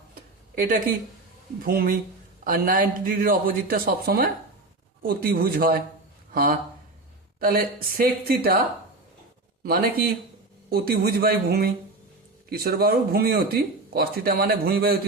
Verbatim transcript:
এটা কি ভূমি, আর নাইনটি ডিগ্রির অপোজিটটা সবসময় অতিভুজ হয়। হ্যাঁ, তাহলে সেক থিটা মানে কি অতিভুজ বাই ভূমি। কিশোর বাবু ভূমি অতি, কস থিটা মানে ভূমি বাই অতি